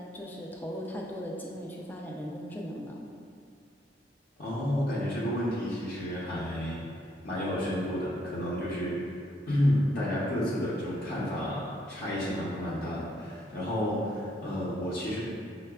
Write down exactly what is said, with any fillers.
就是投入太多的精力去发展人工智能呢？哦，我感觉这个问题其实还蛮有深度的，可能就是大家各自的这种看法差异性还蛮大的。然后，呃，我其实